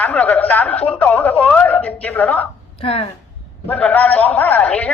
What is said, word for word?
สามเรากับสามศูนย์เก่าครับโอ้ยเจ็บๆแล้วเนาะค่ะเมื่อวันละสองพันเอง